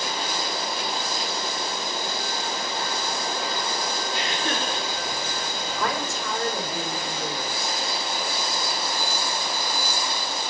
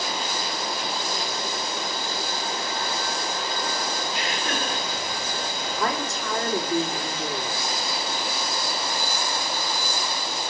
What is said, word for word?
I am tired of being indoors.